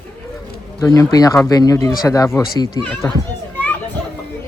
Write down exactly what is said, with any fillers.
Doon yung pinaka venue dito sa Davao City. Ito.